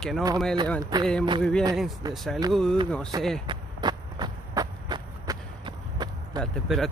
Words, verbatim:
que no me levanté muy bien de salud, no sé. La temperatura